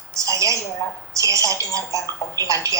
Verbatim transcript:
saya ya biasa dengarkan komplimen dia